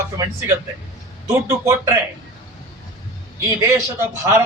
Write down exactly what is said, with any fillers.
Document ಸಿಗುತ್ತೆ. ದುಡ್ಡು ಕೊಟ್ರೆ ಈ ದೇಶದ ಭಾರತ